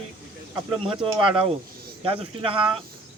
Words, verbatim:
आपलं महत्त्व वाढावं या दृष्टीनं हा